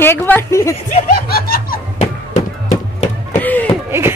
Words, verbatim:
एक बार